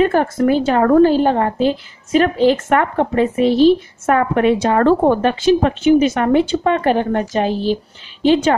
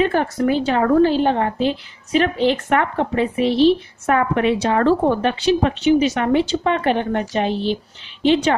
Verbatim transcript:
कक्ष में झाड़ू नहीं लगाते, सिर्फ एक साफ कपड़े से ही साफ करें। झाड़ू को दक्षिण पश्चिम दिशा में छुपा कर रखना चाहिए। ये